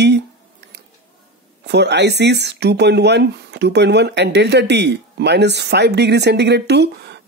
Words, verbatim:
for ice is two point one, two point one, and delta T minus five degree centigrade to